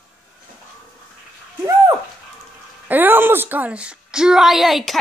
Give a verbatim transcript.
No! I almost got a stray A K.